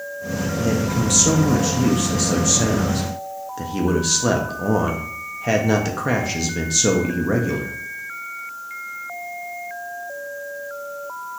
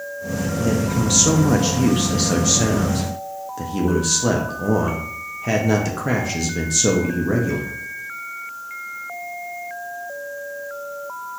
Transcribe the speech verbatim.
He had become so much used to such sounds that he would have slept on had not the crashes been so irregular.